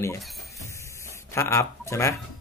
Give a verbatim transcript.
นี่ถ้าอัพใช่ไหม